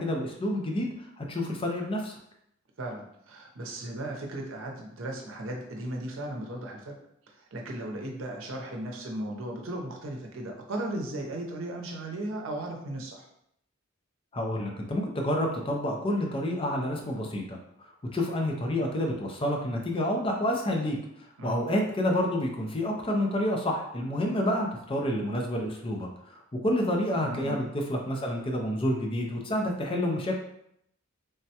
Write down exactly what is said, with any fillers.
كده بالأسلوب الجديد هتشوف الفرق بنفسك. فعلًا، بس بقى فكرة إعادة رسم حاجات قديمة دي فعلًا بتوضّح الفرق، لكن لو لقيت بقى شرح لنفس الموضوع بطرق مختلفة كده، أقرر إزاي أي طريقة أمشي عليها أو أعرف مين الصح؟ هاقول لك، أنت ممكن تجرّب تطبّق كل طريقة على رسمة بسيطة، وتشوف أنهي طريقة كده بتوصّلك لنتيجة أوضح وأسهل ليك، إمم. وأوقات كده برضه بيكون في أكتر من طريقة صح، المهم بقى تختار اللي مناسبة لأسلوبك، وكل طريقة هتلاقيها إمم. بتضيف لك مثلًا كده منظور جديد وتساعدك تحل مشاكل.